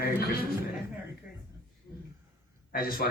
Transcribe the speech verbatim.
Merry Christmas, man. Merry Christmas. I just want